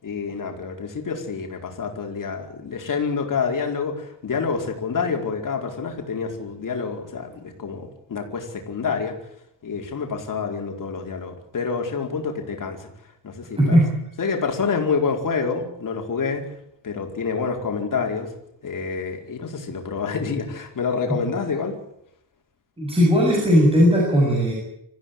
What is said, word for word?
Y nada, pero al principio sí, me pasaba todo el día leyendo cada diálogo, diálogo secundario, porque cada personaje tenía su diálogo, o sea, es como una quest secundaria, y yo me pasaba viendo todos los diálogos, pero llega un punto que te cansa, no sé si Persona. Sé que Persona es muy buen juego, no lo jugué, pero tiene buenos comentarios, eh, y no sé si lo probaría. ¿Me lo recomendás igual? Sí, igual este intenta con, eh,